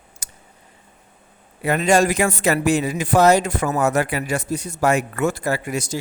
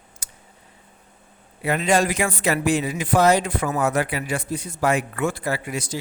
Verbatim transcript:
Candida albicans can be identified from other Candida species by growth characteristics